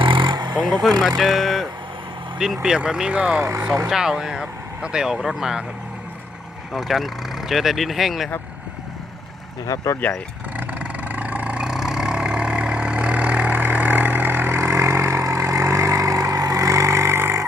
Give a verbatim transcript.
ผมก็เพิ่งมาเจอดินเปียกแบบนี้ก็สองเจ้านะครับตั้งแต่ออกรถมาครับนอกจากเจอแต่ดินแห้งเลยครับนี่ครับรถใหญ่